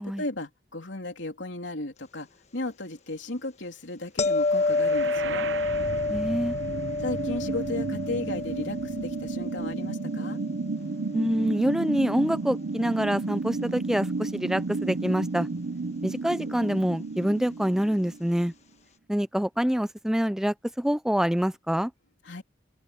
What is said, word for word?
はい。例えばごふんだけ横になるとか、目を閉じて深呼吸するだけでも効果があるんですよ。ええ。最近仕事や家庭以外でリラックスできた瞬間はありましたか？うーん、夜に音楽を聴きながら散歩した時は少しリラックスできました。短い時間でも気分転換になるんですね。何か他におすすめのリラックス方法はありますか？はい。